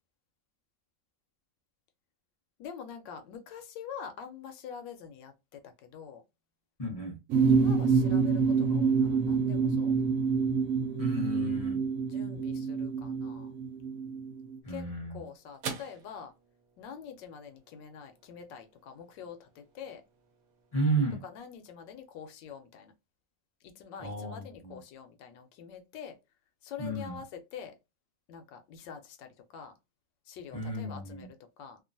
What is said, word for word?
でもなんか昔はあんま調べずにやってたけど、うん今は調べることが多いかな。何でもそう。うん。うーん。準備するかな。う結ん。構さ、例えば何日までに決めない、決めたいとか目標を立てて、うん。とか何日までにこうしようみたいな。いつ、まああいつまでにこうあ。しようみたいなのを決めて、それに合わうん。せてなんかリサーチしたりとか、資料うを例えば集めん。るとか、